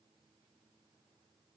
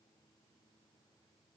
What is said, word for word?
(no speech)